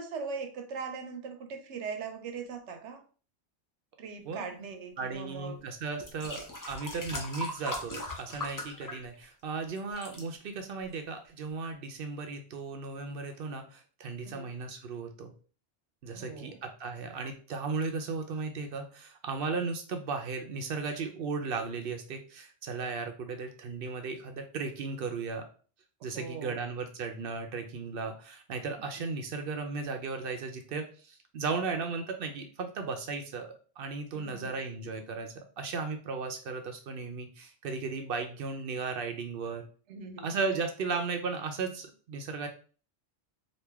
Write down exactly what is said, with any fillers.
सर्व एकत्र आल्यानंतर कुठे फिरायला वगैरे जाता का? ट्रिप हो काढणे किंवा आणि मग कसं असतं, आम्ही तर नेहमीच जातो. असं नाही की कधी नाही. अ, जेव्हा मोस्टली कसं माहिती आहे का, जेव्हा डिसेंबर येतो, नोव्हेंबर येतो ना, थंडीचा हं, महिना सुरू होतो. जसं हो. की आता आहे आणि त्यामुळे कसं होतं माहिती आहे का, आम्हाला नुसतं बाहेर निसर्गाची ओढ लागलेली असते. चला यार, कुठेतरी थंडीमध्ये एखादं ट्रेकिंग करूया. जसं की हो. गडांवर चढणं ट्रेकिंगला, नाहीतर अशा निसर्गरम्य जागेवर जायचं जिथे जाऊन आहे ना, म्हणतात ना की फक्त बसायचं आणि तो नजारा एन्जॉय करायचा. असे आम्ही प्रवास करत असतो नेहमी. कधी-कधी बाईक घेऊन निघा रायडिंगवर. असं जास्ती लांब नाही, पण असंच निसर्गाच्या